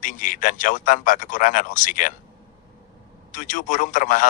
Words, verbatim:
tinggi dan jauh tanpa kekurangan oksigen. Tujuh burung termahal